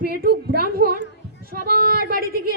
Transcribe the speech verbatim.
পেটুক ব্রাহ্মণ সবার বাড়ি থেকে